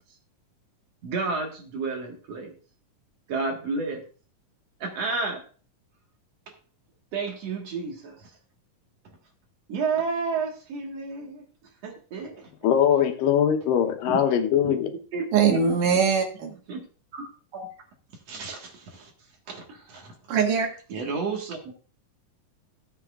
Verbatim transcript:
God's dwelling place. God bless. Thank you, Jesus. Yes, he lives. Glory, glory, glory. Hallelujah. Amen. Are there? It also.